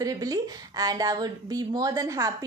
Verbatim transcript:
preferably, and I would be more than happy